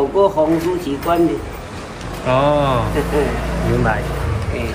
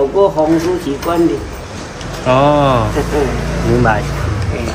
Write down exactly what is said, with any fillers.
有个风湿习惯的。哦，明白。